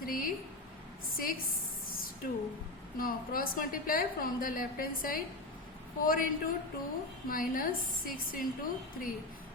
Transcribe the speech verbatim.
three, six, two. Now cross multiply from the left hand side. four into two minus six into three.